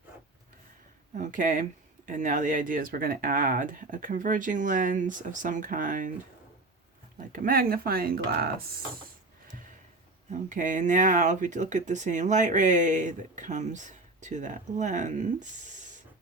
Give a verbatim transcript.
Okay, and now the idea is we're going to add a converging lens of some kind, like a magnifying glass. Okay, and now if we look at the same light ray that comes to that lens,